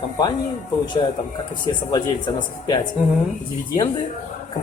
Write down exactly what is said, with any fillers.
компании, получают, там, как и все совладельцы, на эс эф пять угу. дивиденды.